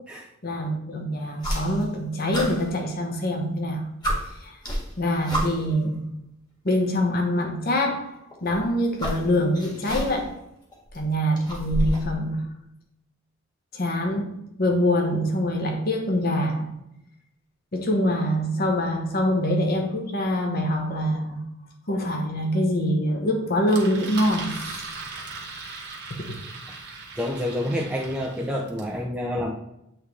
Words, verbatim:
làm ở nhà có cháy người ta chạy sang xem thế nào. Gà thì bên trong ăn mặn chát, đắng như kiểu là đường bị cháy vậy. Cả nhà thì mình phẩm chán, vừa buồn xong rồi lại tiếc con gà. Nói chung là sau và sau hôm đấy để em rút ra bài học là không phải là cái gì ướp quá lâu cũng ngon. Giống giống giống hết anh cái đợt mà anh làm